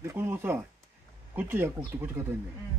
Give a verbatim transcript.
でこれもさこっちはこっちこっち硬いんだよ、うん